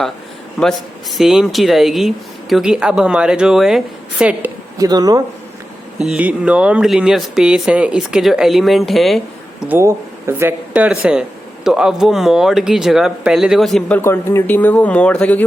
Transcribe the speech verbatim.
बस सेम चीज आएगी, क्योंकि अब हमारे जो है सेट ये दोनों नॉर्म्ड लीनियर स्पेस हैं, इसके जो एलिमेंट हैं वो वेक्टर्स हैं। तो अब वो मॉड की जगह, पहले देखो सिंपल कॉन्टिन्यूटी में वो मॉड था क्योंकि